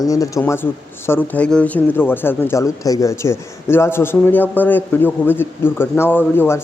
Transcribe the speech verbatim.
ની અંદર ચોમાસું શરૂ થઈ ગયું છે મિત્રો, વરસાદ પણ ચાલુ થઈ ગયો છે મિત્રો. હાલ સોશિયલ મીડિયા પર એક વિડીયો ખૂબ જ દુર્ઘટનાવાળો વિડીયો